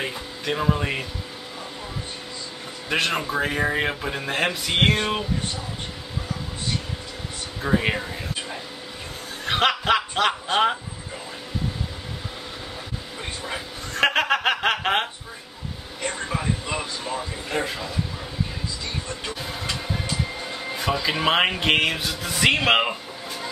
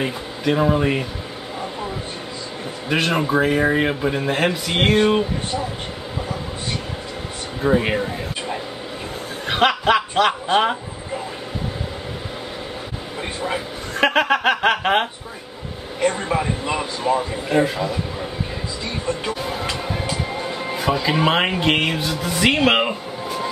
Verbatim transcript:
Like, they don't really... There's no gray area, but in the M C U... Gray area. But he's right. It's great. Everybody loves Marvin Gaye. Steve adores... Fucking mind games with the Zemo.